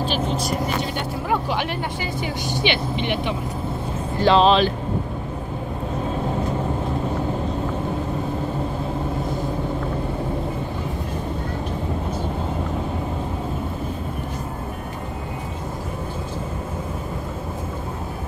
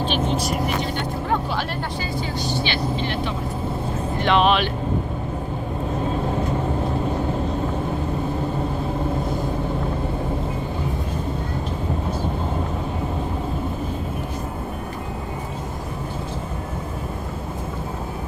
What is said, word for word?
do dwa tysiące dziewiętnastego roku, ale na szczęście już jest biletomat. LOL.